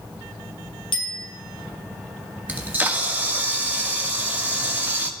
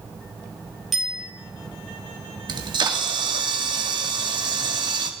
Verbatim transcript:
(no speech)